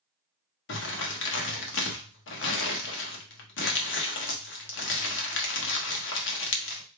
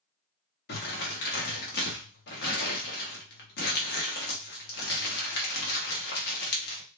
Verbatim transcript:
(no speech)